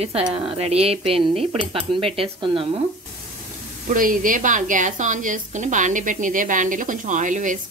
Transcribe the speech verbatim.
Ready అయిపోయింది. ఇప్పుడు ఇది పక్కన పెట్టేసుకుందాము. ఇప్పుడు ఇదే బా గ్యాస్ ఆన్ చేసుకుని బాండీ పెట్టిన ఇదే బాండీలో కొంచెం ఆయిల్ వేసుకుని